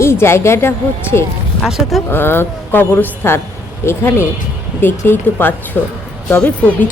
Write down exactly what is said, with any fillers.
এই জায়গাটা হচ্ছে কবরস্থান। এখানে দেখতেই তো পাচ্ছ, তবে পবিত্র